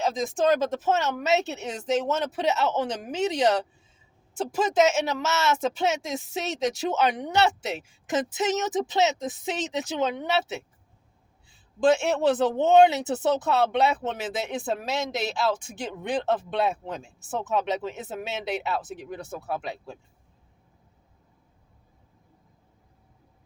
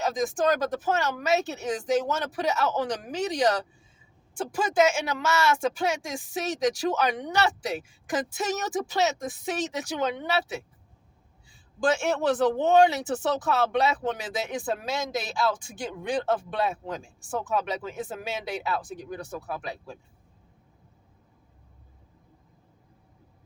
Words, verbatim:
of this story, but the point I'm making is they want to put it out on the media to put that in the minds, to plant this seed that you are nothing. Continue to plant the seed that you are nothing. But it was a warning to so-called black women that it's a mandate out to get rid of black women. So-called black women. It's a mandate out to get rid of so-called black women.